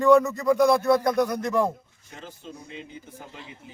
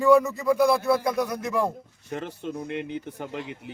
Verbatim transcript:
निवडणुकीबद्दल अजिबात घालता संदीप भाऊ. शरद सोनवणे नीत सभा घेतली.